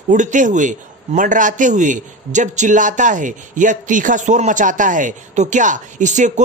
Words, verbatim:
उड़ते हुए, मंडराते हुए जब चिल्लाता है या तीखा शोर मचाता है तो क्या इससे